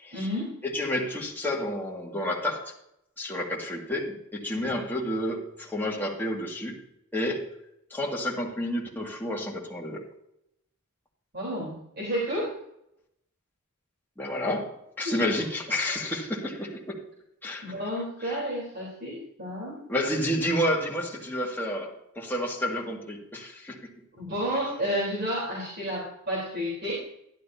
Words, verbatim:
Et tu mets tout ça dans, dans la tarte, sur la pâte feuilletée, et tu mets un peu de fromage râpé au-dessus, et trente à cinquante minutes au four à cent quatre-vingts degrés. Wow. Et c'est tout? Ben voilà, c'est magique. Bon, ça a l'air facile, ça. Vas-y, dis, dis-moi, dis-moi ce que tu dois faire alors, pour savoir si tu as bien compris. Bon, euh, je dois acheter la pâte feuilletée.